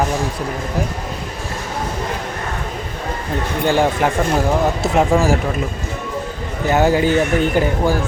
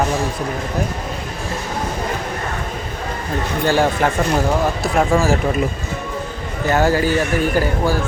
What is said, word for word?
Parlour ಮುಗಿಸಲಿ ಬರುತ್ತೆ. ಇದೆಲ್ಲ platform ಹತ್ತು ಪ್ಲಾಟ್ಫಾರ್ಮ್ ಇದೆ ಟೋಟ್ಲು. ಯಾವ ಗಾಡಿ ಅಂದರೆ ಈ ಕಡೆ ಒಂದು